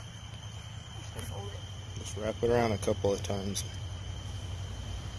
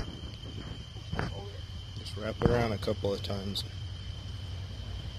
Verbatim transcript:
Just wrap it around a couple of times.